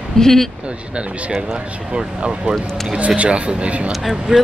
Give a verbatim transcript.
No, she's not gonna be scared though. Just record. I'll record. You can switch it off with me if you want. I really